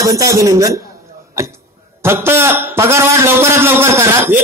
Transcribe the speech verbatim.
अभिनंदन. फक्त पगारवाढ लवकरात लवकर करा.